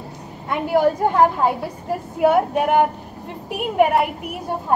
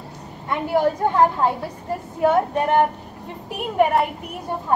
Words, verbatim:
And we also have hibiscus here. There are fifteen varieties of